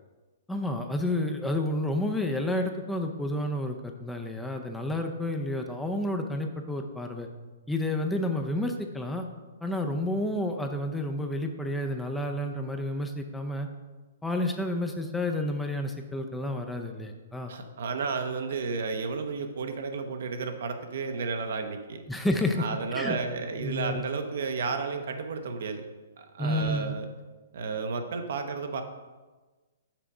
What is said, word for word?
ஆமா. அது அது ரொம்பவே எல்லா இடத்துக்கும் அது பொதுவான ஒரு கருத்து தான் இல்லையா? அது நல்லா இருக்கோ இல்லையோ, அது அவங்களோட தனிப்பட்ட ஒரு பார்வை. இத வந்து நம்ம விமர்சிக்கலாம். ஆனா ரொம்பவும் அத வந்து ரொம்ப வெளிப்படையா இது நல்லா இல்லன்ற மாரி விமர்சிக்காம, பாலிஷ்டா விமர்சிச்சா இது இந்த மாரியான சிக்கல்கள்லாம் வராது இல்லைங்களா? ஆனா, அது வந்து எவ்வளோ பெரிய கோடிக்கணக்கில போட்டு எடுக்கிற படத்துக்கு இந்த நிலை தான் இன்னைக்கு. அதனால இதுல அந்த அதுதான். அளவுக்கு யாராலயும் கட்டுப்படுத்த முடியாது. ஆ ம். அ மக்கள் பார்க்கறது பா